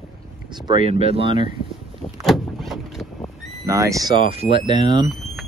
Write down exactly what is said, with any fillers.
Spray and bed liner. Nice soft letdown.